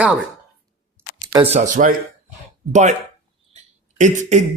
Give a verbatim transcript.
talent and such, right? But it it